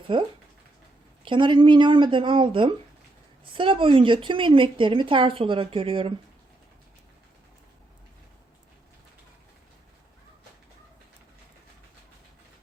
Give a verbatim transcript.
Kenar ilmeğini örmeden aldım. Sıra boyunca tüm ilmeklerimi ters olarak örüyorum.